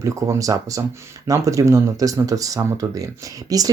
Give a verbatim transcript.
обліковим записом. Нам потрібно натиснути саме туди. Після